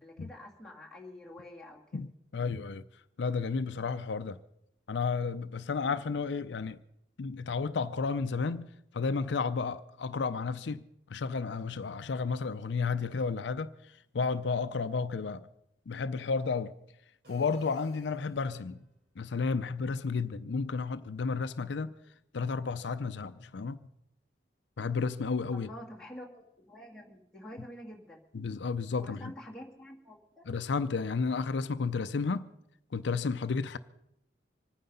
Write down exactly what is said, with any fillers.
ولا كده اسمع اي روايه او كده. ايوه ايوه. لا ده جميل بصراحه الحوار ده. انا بس انا عارف ان هو ايه يعني، اتعودت على القراءه من زمان، فدايما كده اقعد بقى اقرا مع نفسي، اشغل اشغل مثلا اغنيه هاديه كده ولا حاجه، واقعد بقى اقرا بقى وكده بقى. بحب الحوار ده قوي. وبرضو عندي ان انا بحب ارسم. يا سلام، بحب الرسم جدا، ممكن اقعد قدام الرسمه كده ثلاث اربع ساعات ما ازهقش، فاهمه؟ بحب الرسم قوي قوي. الله، طب حلو. دي هوايه جميله، دي هوايه جميله جدا. بز... اه بالظبط انا ورسمت بحب. حاجات يعني. رسمت يعني، انا اخر رسمه كنت راسمها، كنت راسم حديقه